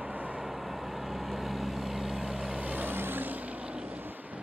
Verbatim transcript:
(no speech)